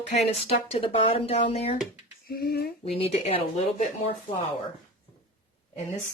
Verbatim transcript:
kind of stuck to the bottom down there. Mm-hmm. We need to add a little bit more flour. And this